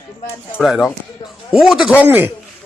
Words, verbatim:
ไม่ได้ดอกอู้ตะคงนี่